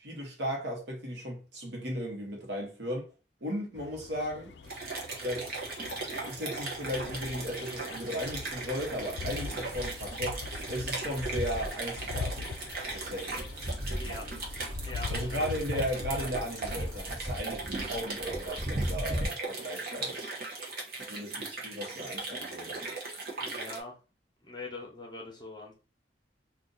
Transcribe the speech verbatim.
viele starke Aspekte, die schon zu Beginn irgendwie mit reinführen. Und man muss sagen, das ist jetzt nicht vielleicht unbedingt etwas, was wir mit reinmischen sollen, aber einiges davon Faktor, es ist schon sehr einzigartig. Ja. Ja. Also gerade in der, gerade in der Anlage, da hast du eigentlich kaum irgendwas, wenn da gleichzeitig ist. Zumindest nicht viel, was du einstellen würde. Ja, nee, da, da würde ich so an,